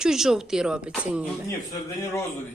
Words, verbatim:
Чуть жовтий робиться ніби. Ні, всередині розовий.